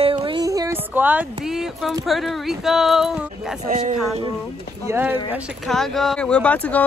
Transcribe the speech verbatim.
We here squad deep from Puerto Rico. Got some Chicago. Yeah, got Chicago. We're about to go